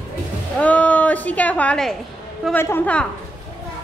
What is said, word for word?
哦，膝盖滑嘞，会不会痛痛？